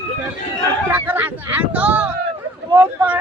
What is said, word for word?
क्या कर रहा है तो